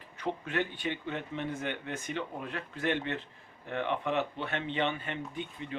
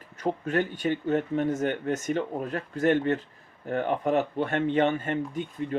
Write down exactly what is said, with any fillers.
çok güzel içerik üretmenize vesile olacak güzel bir e, aparat bu. Hem yan hem dik video